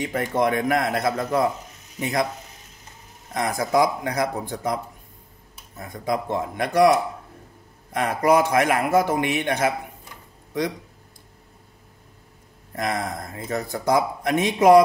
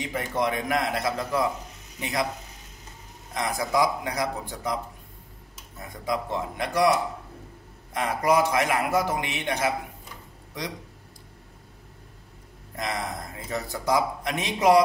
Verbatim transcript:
ไปกอเดินหน้านะครับแล้วก็นี่ครับอ่าสต็อปนะครับผมสต็อปอ่าสต็อปก่อนแล้วก็อ่ากรอถอยหลังก็ตรงนี้นะครับปึ๊บอ่านี่ก็สต็อปอันนี้กรอ